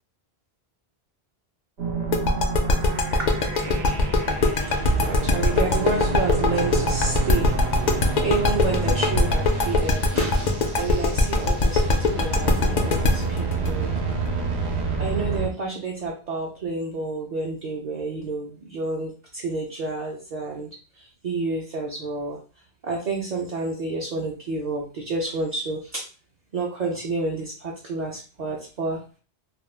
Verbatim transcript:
Passionate about playing ball when they were, you know, young teenagers and youth as well. I think sometimes they just want to give up. They just want to not continue in this particular sport. But